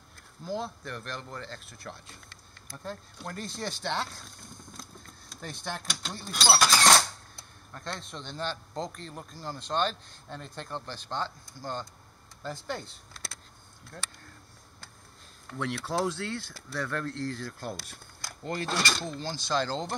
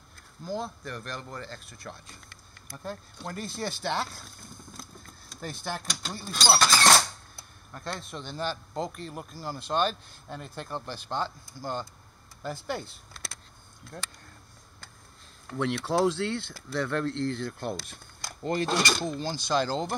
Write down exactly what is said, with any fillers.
more, they're available at an extra charge. Okay, when these here stack, they stack completely flush. Okay, so they're not bulky looking on the side, and they take up less spot, uh, less space. Okay. When you close these, they're very easy to close. All you do is pull one side over,